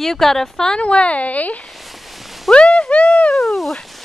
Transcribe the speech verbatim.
You've got a fun way. Woohoo!